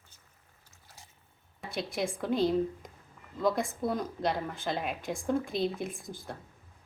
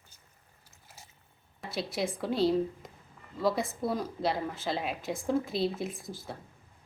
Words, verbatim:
Check చేసుకుని ఒక spoon garam masala add చేసుకుని త్రీ విజిల్స్ ఉంచుతాం.